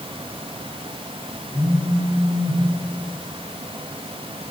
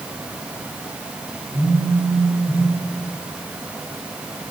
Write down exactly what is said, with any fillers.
(no speech)